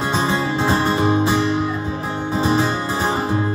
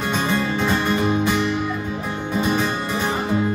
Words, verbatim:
(no speech)